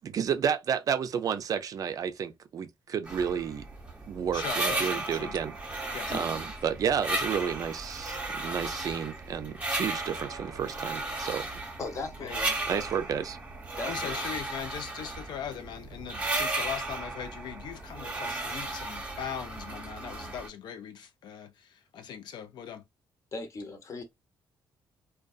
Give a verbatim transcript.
because that that that was the one section I, I think we could really work you know, if we were to do it again. Um, but yeah, it was a really nice nice scene and huge difference from the first time. So oh, definitely. Nice work, guys. Also, Sharif, man, just just to throw it out there, man. In the since the last time I've heard you read, you've come across leaps and bounds, my man. That was that was a great read, uh, I think. So well done. Thank you. I appreciate.